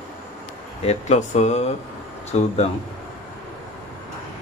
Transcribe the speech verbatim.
ఎట్లా వస్తుందో చూద్దాం.